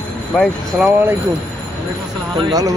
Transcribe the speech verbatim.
ভাই আসসালামু আলাইকুম। ভালো